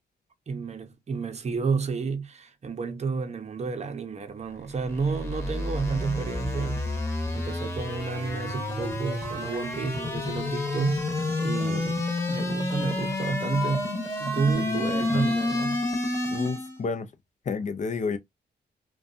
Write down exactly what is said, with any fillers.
Inmer- inmersivo, sí, envuelto en el mundo del anime, hermano. O sea, no, no tengo bastante experiencia. Empecé con un anime hace poco, se llama One Piece, no sé si lo has visto, y me gusta, me gusta bastante. ¿Tú, tú ves anime, hermano? Uf, bueno, ¿qué te digo yo?